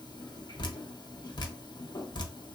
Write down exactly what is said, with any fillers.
(no speech)